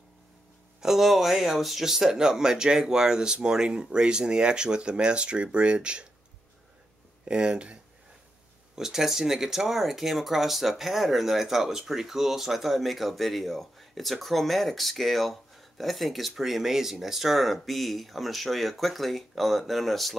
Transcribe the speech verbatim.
Hello, hey, I was just setting up my Jaguar this morning, raising the action with the Mastery bridge, and was testing the guitar and came across a pattern that I thought was pretty cool, so I thought I'd make a video. It's a chromatic scale that I think is pretty amazing. I started on a B. I'm going to show you quickly, then I'm going to slow